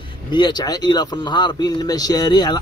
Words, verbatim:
مئة عائلة في النهار بين المشاريع